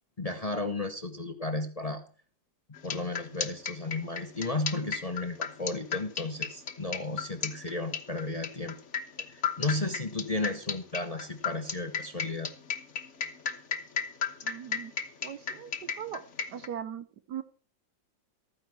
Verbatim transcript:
viajar a uno de estos dos lugares para por lo menos ver estos animales, y más porque son mi animal favorito, entonces no siento que sería una pérdida de tiempo. No sé si tú tienes un plan así parecido de casualidad. Mm, Pues sí, supongo. O sea, mm,